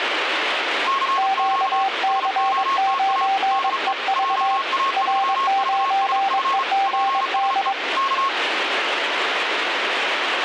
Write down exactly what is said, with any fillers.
(no speech)